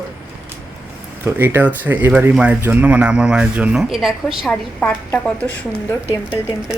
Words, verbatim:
তো এটা হচ্ছে এবারই মায়ের জন্য, মানে আমার মায়ের জন্য। এই দেখো শাড়ির পাটটা কত সুন্দর, টেম্পল টেম্পল